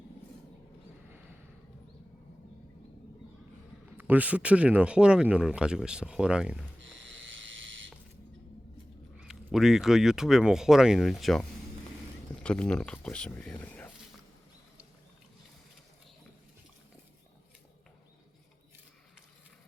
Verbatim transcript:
우리 수철이는 호랑이 눈을 가지고 있어. 호랑이 눈. 우리 그 유튜브에 뭐 호랑이 눈 있죠? 그런 눈을 갖고 있습니다. 얘는요.